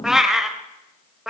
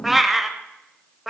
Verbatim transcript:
(no speech)